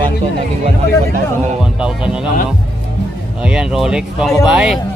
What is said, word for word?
Naging one thousand na lang, no? Ayan, Rolex pang babae.